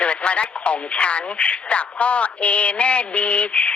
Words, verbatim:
เกิดมาได้ของฉันจากพ่อ A แม่ B